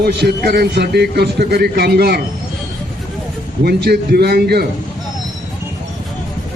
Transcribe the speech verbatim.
शेतकऱ्यांसाठी कष्टकरी कामगार वंचित दिव्यांग